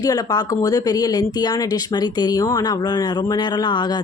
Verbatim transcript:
வீடியோவில் பார்க்கும்போது பெரிய லென்த்தியான டிஷ் மாதிரி தெரியும், ஆனால் அவ்வளோ ரொம்ப நேரம்லாம் ஆகாது.